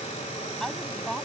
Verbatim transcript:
I would have thought